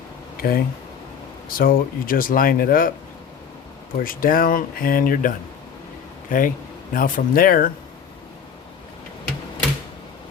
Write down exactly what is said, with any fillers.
Okay, so you just line it up, push down, and you're done. Okay, now from there,